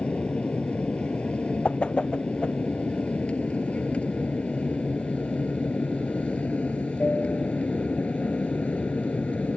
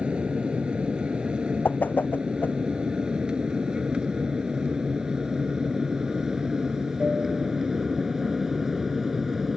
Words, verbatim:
(no speech)